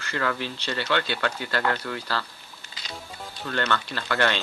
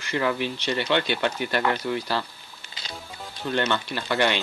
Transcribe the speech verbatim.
riuscirò a vincere qualche partita gratuita sulle macchine a pagamento.